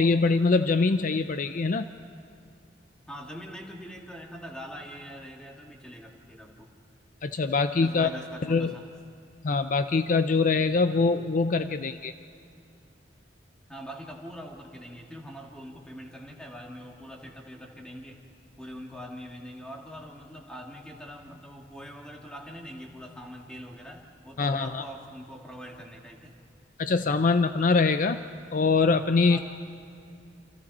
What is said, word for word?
चाहिए पड़ेगी, मतलब ज़मीन चाहिए पड़ेगी, है ना? हाँ, ज़मीन नहीं तो फिर एक एक आधा गाला ये रहेगा तो भी चलेगा फिर आपको। अच्छा, बाकी का हाँ बाकी का जो रहेगा वो वो करके देंगे। हाँ, बाकी का पूरा वो करके देंगे, सिर्फ हमारे को उनको पेमेंट करने का है, बाद में वो पूरा सेटअप ये करके देंगे, पूरे उनको आदमी भेजेंगे। और तो और मतलब आदमी की तरफ मतलब वो पोहे वगैरह तो लाके नहीं देंगे, पूरा सामान तेल वगैरह वो तो हाँ, हाँ, उनको प्रोवाइड करने का है। अच्छा, सामान अपना रहेगा और अपनी